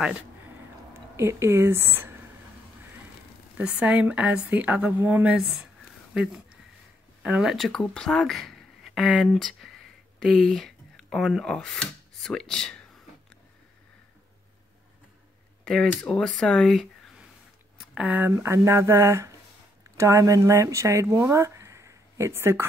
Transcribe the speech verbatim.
It is the same as the other warmers with an electrical plug and the on-off switch. There is also um, another diamond lampshade warmer. It's the